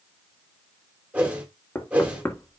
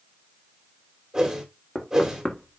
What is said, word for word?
(no speech)